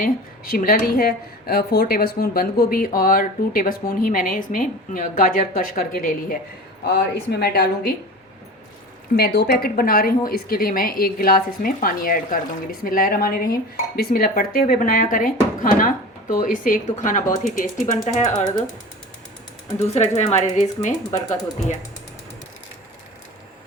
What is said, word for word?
शिमला ली है, four tablespoon बंद गोभी और टू टेबलस्पून ही मैंने इसमें गाजर कश करके ले ली है। और इसमें मैं डालूँगी, मैं दो पैकेट बना रही हूँ, इसके लिए मैं एक गिलास इसमें पानी ऐड कर दूँगी। बिस्मिल्लाहिर्रहमानिर्रहीम, बिस्मिल्लाह पढ़ते हुए बनाया करें खाना, तो इससे एक तो खाना बहुत ही टेस्टी बनता है और दूसरा जो है हमारे रिस्क में बरकत होती है।